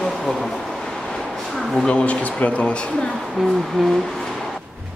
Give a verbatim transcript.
Вот он. В уголочке спряталась. Да. Угу.